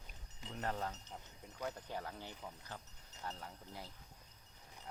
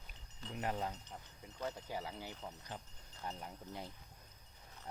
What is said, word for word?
เบื้องด้านหลังครับเป็นกล้วยตะแคร่หลังไงผมครับผ่านหลังเป็นไง